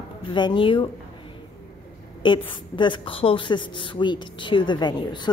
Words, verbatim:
venue, it's the closest suite to the venue. So